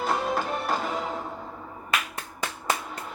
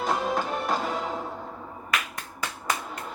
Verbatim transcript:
(no speech)